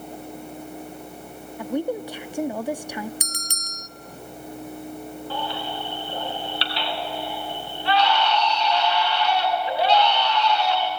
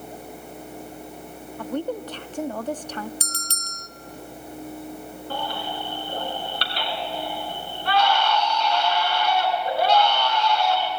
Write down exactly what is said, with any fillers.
Have we been captained all this time?